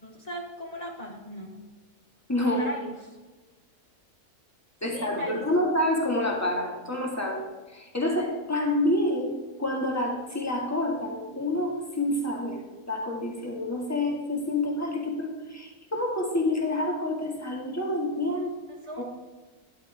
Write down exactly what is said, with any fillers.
¿Tú sabes cómo la paz? No. No. Exacto, tú no sabes cómo la pagas, tú no sabes. Entonces, también, cuando la, si la cortan, uno sin saber la condición, uno se, se siente mal, de que, pero ¿cómo es posible que dejaron cortar esa luz? Yo no entiendo. Eso